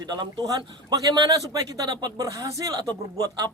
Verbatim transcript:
di dalam Tuhan, bagaimana supaya kita dapat berhasil atau berbuat apa